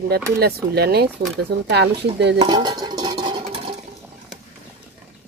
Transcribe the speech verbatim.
আমরা তুলে শুলে নেই, চলতে চলতে আলু সিদ্ধ হয়ে যাবে।